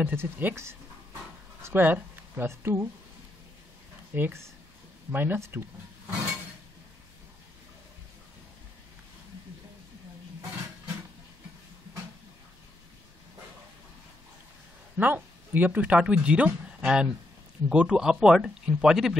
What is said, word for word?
parenthesis x square plus two x minus two. Now you have to start with zero and go to upward in positive